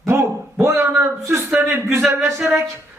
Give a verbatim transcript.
bu boyanıp, süslenip, güzelleşerek